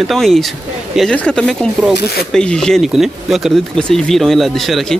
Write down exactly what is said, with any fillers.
Então é isso. E a Jéssica também comprou alguns papéis higiênicos, né? Eu acredito que vocês viram ela deixar aqui.